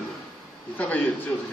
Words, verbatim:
你大概也只有这些。